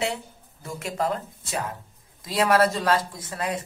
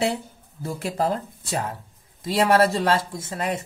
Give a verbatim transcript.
Ten, दो के power चार। तो ये हमारा जो लास्ट पोजीशन आएगा